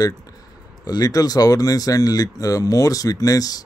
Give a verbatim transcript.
little sourness and lit, uh, more sweetness